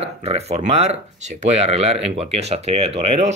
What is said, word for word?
reformar, se puede arreglar en cualquier sastrería de toreros.